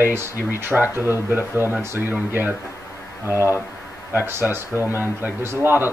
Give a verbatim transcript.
place. You retract a little bit of filament so you don't get uh, excess filament. Like there's a lot of